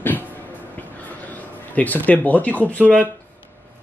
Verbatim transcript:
देख सकते हैं बहुत ही खूबसूरत